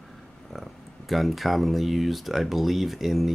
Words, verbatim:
uh, gun commonly used, I believe, in the